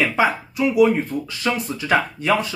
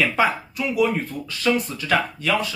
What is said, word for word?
点半，中国女足生死之战，央视。